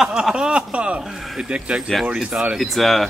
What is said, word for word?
The dick jokes yeah, have already it's, started. It's uh,